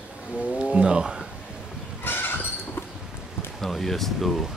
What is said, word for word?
No. No, jest tu.